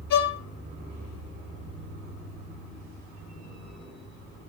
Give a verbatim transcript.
(no speech)